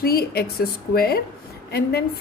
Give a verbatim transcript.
three x square, and then